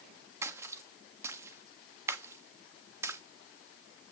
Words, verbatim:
(no speech)